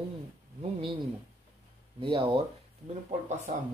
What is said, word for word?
um, no mínimo meia hora. Também não pode passar